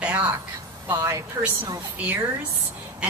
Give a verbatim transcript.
back by personal fears